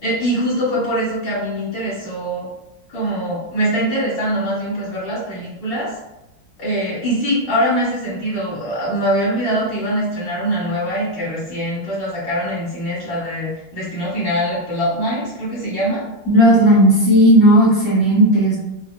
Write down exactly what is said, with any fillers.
Eh, Y justo fue por eso que a mí me interesó, como me está interesando más bien pues ver las películas. Eh, y sí, ahora me hace sentido. Ah, Me había olvidado que iban a estrenar una nueva y que recién pues la sacaron en cines, la de Destino Final, Bloodlines, creo que se llama. Bloodline, sí, no, excelentes.